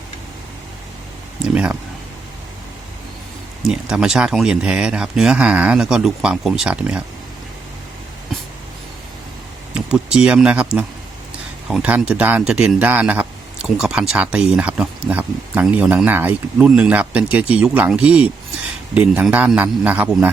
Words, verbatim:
เห็นไหมครับเนี่ยธรรมชาติของเหรียญแท้นะครับเนื้อหาแล้วก็ดูความคมชัดเห็นไหมครับหลวงปู่เจียมนะครับเนาะของท่านจะด้านจะเด่นด้านนะครับคงกระพันชาตรีนะครับเนาะนะครับหนังเหนียวหนังหนาอีกรุ่นหนึ่งนะครับเป็นเกจิยุคหลังที่เด่นทางด้านนั้นนะครับผมนะ